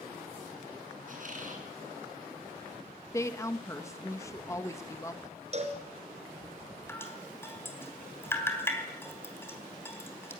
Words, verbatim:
Stay at Elmhurst and you shall always be welcome.